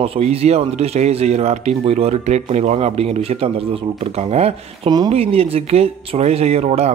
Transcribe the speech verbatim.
So ஈஸியாக வந்துட்டு ஸ்ரேயஸ் ஐயர் வேறு டீம் போயிடுவார், ட்ரேட் பண்ணிடுவாங்க அப்படிங்கிற விஷயத்தை அந்த இடத்துல சொல்லிட்டு இருக்காங்க. ஸோ மும்பை இந்தியன்ஸுக்கு ஸ்ரேயஸ் ஐயரோட